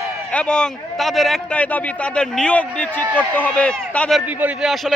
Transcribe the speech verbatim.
এবং তাদের একটাই দাবি, তাদের নিয়োগ নিশ্চিত করতে হবে। তাদের বিপরীতে আসলে